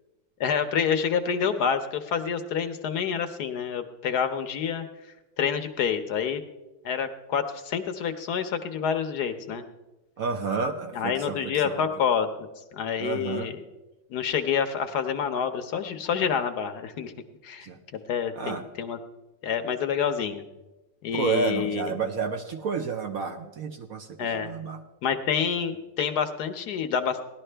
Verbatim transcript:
É, eu apren eu cheguei a aprender o básico. Eu fazia os treinos também, era assim, né, eu pegava um dia, treino de peito, aí era quatrocentas flexões, só que de vários jeitos, né. Aham, Aí no flexão, outro dia flexão, só ok. costas, aí Aham. não cheguei a fa a fazer manobras, só gi só girar na barra, Já. que até tem Ah. tem uma é, mas é legalzinho. Pô, é, não, já é ba E já é bastante coisa girar na barra, muita gente não consegue girar na É, barra. mas tem tem bastante dá bas